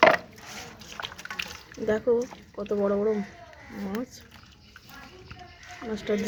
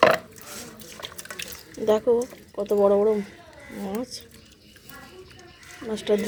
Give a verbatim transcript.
দেখো কত বড় বড় মাছ। মাছটা